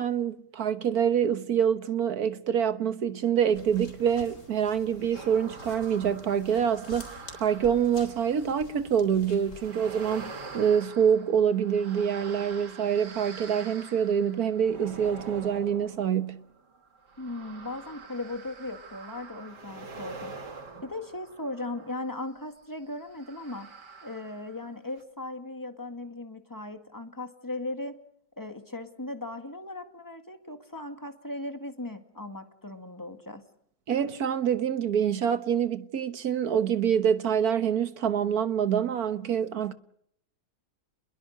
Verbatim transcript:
Parkeleri ısı yalıtımı ekstra yapması için de ekledik ve herhangi bir sorun çıkarmayacak parkeler. Aslında parke olmamasaydı daha kötü olurdu. Çünkü o zaman e, soğuk olabilirdi yerler vesaire. Parkeler hem suya dayanıklı hem de ısı yalıtım özelliğine sahip. Hmm, bazen kalebodur yapıyorlar da o yüzden sordum. Bir de şey soracağım, yani ankastre göremedim ama e, yani ev sahibi ya da ne bileyim müteahhit ankastreleri e, içerisinde dahil olarak mı verecek, yoksa ankastreleri biz mi almak durumunda olacağız? Evet, şu an dediğim gibi inşaat yeni bittiği için o gibi detaylar henüz tamamlanmadı ama anke, ank-